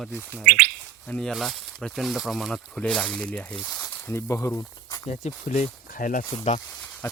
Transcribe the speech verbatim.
दिसणार आहे आणि याला प्रचंड प्रमाणात फुले लागलेली आहेत आणि बहरून याची फुले खायला सुद्धा